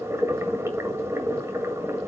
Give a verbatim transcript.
(no speech)